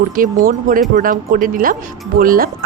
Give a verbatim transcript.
ঠাকুরকে মন ভরে প্রণাম করে নিলাম, বললাম